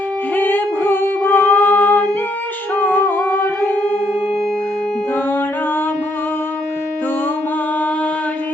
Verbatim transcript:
হে ভুবনেশ্বর দাঁড়াবো তোমার